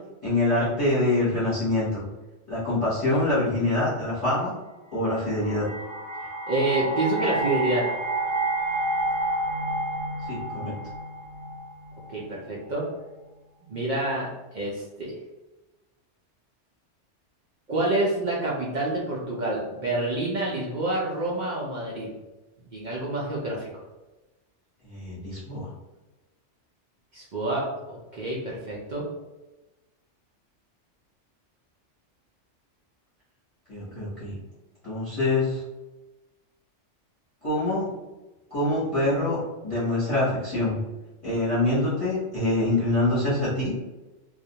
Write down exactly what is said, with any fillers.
en el arte del Renacimiento? ¿La compasión, la virginidad, la fama o la fidelidad? Eh, pienso que la fidelidad. Sí, correcto. Ok, perfecto. Mira, este... ¿Cuál es la capital de Portugal? ¿Berlina, Lisboa, Roma o Madrid? Y en algo más geográfico. Eh, Lisboa. Lisboa, ok, perfecto. Ok, ok, ok. Entonces, ¿cómo, cómo un perro demuestra afección? Eh, lamiéndote, eh, inclinándose hacia ti,